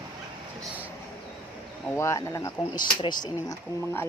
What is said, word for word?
Mawa na lang akong stress ining akong mga